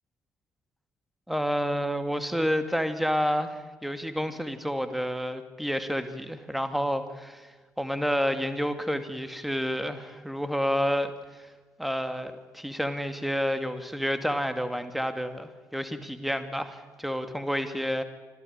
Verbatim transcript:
呃，我是在一家游戏公司里做我的毕业设计，然后我们的研究课题是如何呃提升那些有视觉障碍的玩家的游戏体验吧，就通过一些